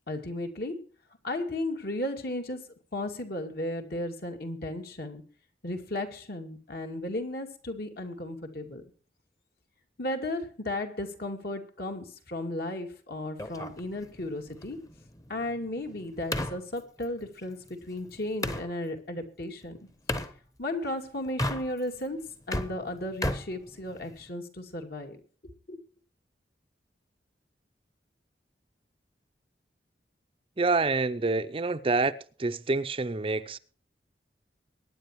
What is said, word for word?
Ultimately, I think real change is possible where there's an intention, reflection, and willingness to be uncomfortable. Whether that discomfort comes from life or Your from thought. inner curiosity, and maybe that's a subtle difference between change and a- adaptation. One transformation your essence, and the other reshapes your actions to survive. Yeah, and uh, you know that distinction makes